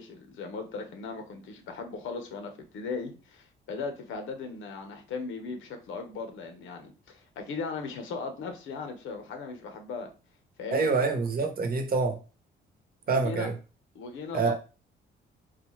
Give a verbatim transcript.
زي ما قلت لك ان انا ما كنتش بحبه خالص وانا في ابتدائي. بدأت في اعدادي ان يعني اهتم بيه بشكل اكبر، لان يعني اكيد انا مش هسقط نفسي يعني بسبب حاجة مش بحبها. فاهمني؟ ايوه ايوه بالظبط، اكيد طبعا. فاهمك وجينا ايوه. وجينا آه،